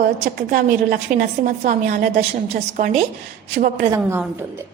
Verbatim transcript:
చక్కగా మీరు లక్ష్మీ నరసింహస్వామి ఆలయ దర్శనం చేసుకోండి, శుభప్రదంగా ఉంటుంది.